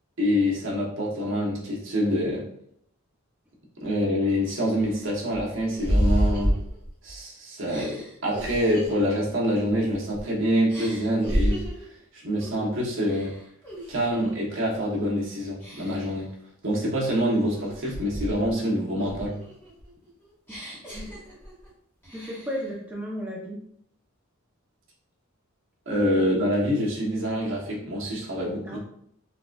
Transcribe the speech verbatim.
Et ça m'apporte vraiment une quiétude, heu heu, les séances de méditation à la fin, c'est vraiment ça après, pour le restant de la journée, je me sens très bien, plus zen et je me sens plus, heu, calme et prêt à faire de bonnes décisions dans ma journée. Donc c'est pas seulement au niveau sportif, mais c'est vraiment aussi au niveau mental. Tu fais quoi exactement dans la vie? Heu, dans la vie, je suis designer graphique. Moi aussi, je travaille beaucoup.